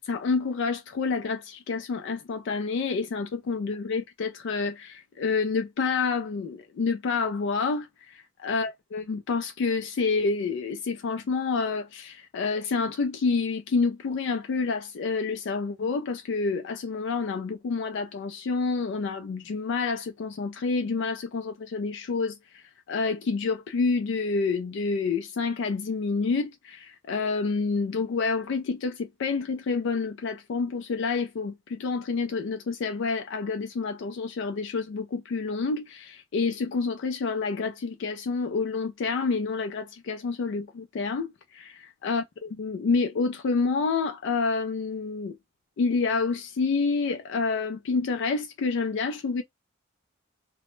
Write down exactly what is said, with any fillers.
ça encourage trop la gratification instantanée et c'est un truc qu'on devrait peut-être euh, euh, ne pas, ne pas avoir. Euh, Parce que c'est c'est franchement euh, euh, c'est un truc qui, qui nous pourrit un peu la- euh, le cerveau parce que à ce moment-là on a beaucoup moins d'attention, on a du mal à se concentrer, du mal à se concentrer sur des choses euh, qui durent plus de, de cinq à dix minutes. Euh, donc ouais, en vrai TikTok c'est pas une très très bonne plateforme pour cela, il faut plutôt entraîner notre notre cerveau à à garder son attention sur des choses beaucoup plus longues et se concentrer sur la gratification au long terme et non la gratification sur le court terme. Euh, mais autrement, euh, il y a aussi euh, Pinterest que j'aime bien. Je trouve